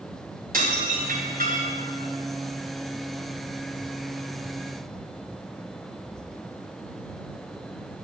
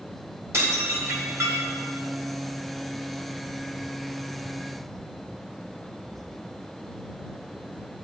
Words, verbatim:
(no speech)